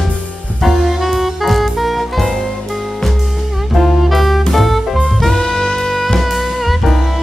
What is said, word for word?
(no speech)